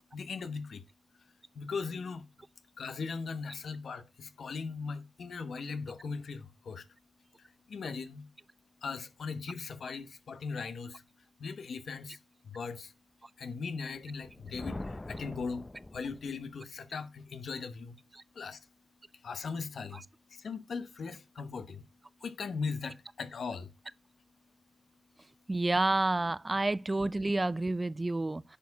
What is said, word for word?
the end of the trip. Because you know, Kaziranga National Park is calling my inner wildlife documentary host. Imagine us on a jeep safari spotting rhinos, maybe elephants, birds, and me narrating like David Attenborough while you tell me to shut up and enjoy the view. Plus, Assamese thali, simple, fresh, comforting. We can't miss that at all. Yeah, I totally agree with you.